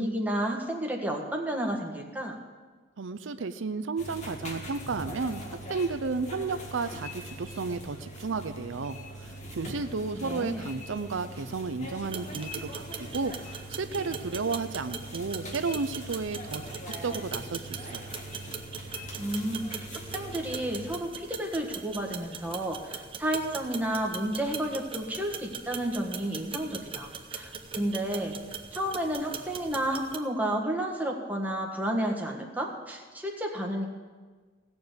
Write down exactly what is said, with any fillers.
분위기나 학생들에게 어떤 변화가 생길까? 점수 대신 성장 과정을 평가하면 학생들은 협력과 자기 주도성에 더 집중하게 돼요. 교실도 서로의 강점과 개성을 인정하는 분위기로 바뀌고 실패를 두려워하지 않고 새로운 시도에 더 적극적으로 나설 수 있어요. 음, 학생들이 서로 피드백을 주고받으면서 사회성이나 문제 해결력도 키울 수 있다는 점이 인상적이다. 근데 처음에는 학생이나 학부모가 혼란스럽거나 불안해하지 않을까? 실제 반응이